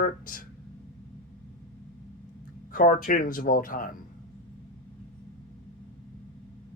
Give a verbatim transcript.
favorite cartoons of all time.